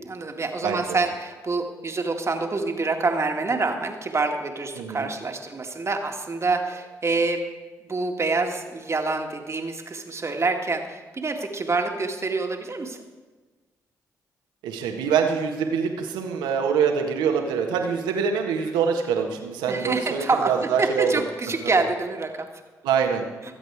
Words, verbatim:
Anladım. Yani o zaman Bence sen de. bu yüzde doksan dokuz gibi bir rakam vermene rağmen kibarlık ve Hı dürüstlük hı. karşılaştırmasında aslında, eee, bu beyaz yalan dediğimiz kısmı söylerken bir nebze kibarlık gösteriyor olabilir misin? E, şey, bir bence yüzde birlik kısım, eee, oraya da giriyor olabilir. Evet. Hadi yüzde bir demeyelim de yüzde ona çıkaralım şimdi. Sen böyle söyleyince Tamam. biraz daha şey oldu. Çok küçük geldi değil mi rakam? Aynen.